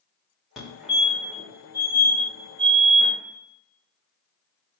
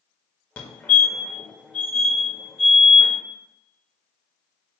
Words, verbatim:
(no speech)